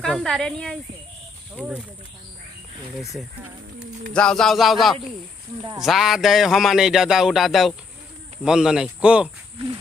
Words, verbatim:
দোকানদারে নিয়ে আইছে ওই যে দোকানদার এসে যাও যাও যাও যাও যা দেয় সমানে এটা দাও ওটা দাও বন্ধ নাই কো